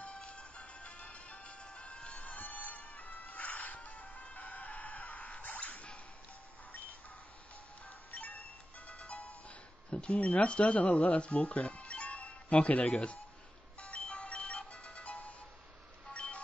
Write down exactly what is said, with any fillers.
seventeen, Rats doesn't level up, that's bullcrap. Okay, there he goes.